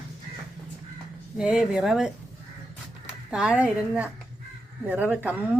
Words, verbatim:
ഏ വിറവ് താഴെ ഇരുന്ന വിറവ് കം